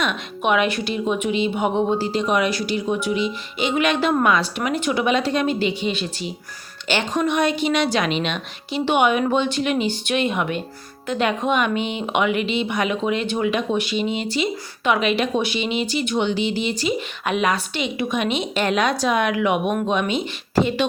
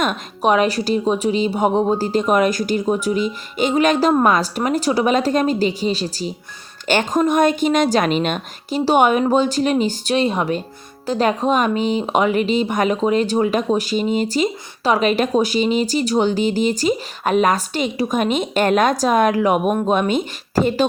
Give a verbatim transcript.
কড়াইশুঁটির কচুরি, ভগবতীতে কড়াইশুঁটির কচুরি, এগুলো একদম মাস্ট, মানে ছোটোবেলা থেকে আমি দেখে এসেছি। এখন হয় কি না জানি না, কিন্তু অয়ন বলছিল নিশ্চয়ই হবে। তো দেখো আমি অলরেডি ভালো করে ঝোলটা কষিয়ে নিয়েছি, তরকারিটা কষিয়ে নিয়েছি, ঝোল দিয়ে দিয়েছি, আর লাস্টে একটুখানি এলাচ আর লবঙ্গ আমি থেতো